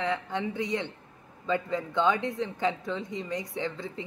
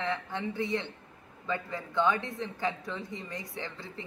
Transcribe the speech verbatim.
uh, unreal. But when God is in control, He makes everything